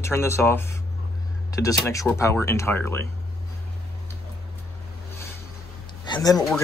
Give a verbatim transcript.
Turn this off to disconnect shore power entirely. And then what we're